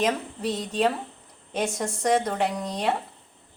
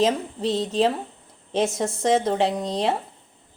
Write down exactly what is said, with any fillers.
വീര്യം, യശസ്സ് തുടങ്ങിയ